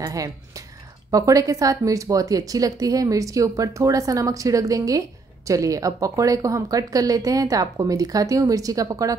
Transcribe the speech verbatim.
है। पकौड़े के साथ मिर्च बहुत ही अच्छी लगती है। मिर्च के ऊपर थोड़ा सा नमक छिड़क देंगे। चलिए अब पकौड़े को हम कट कर लेते हैं, तो आपको मैं दिखाती हूँ मिर्ची का पकौड़ा